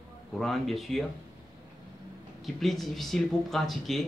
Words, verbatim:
Coran, bien sûr, qui est plus difficile pour pratiquer.